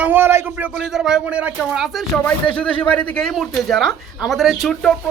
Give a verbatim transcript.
আসসালামু আলাইকুম প্রিয় কলিজার ভাই বোনেরা, কেমন আছেন সবাই? দেশে দেশে বাইরে থেকে এই মুহূর্তে যারা আমাদের এই ছোট্ট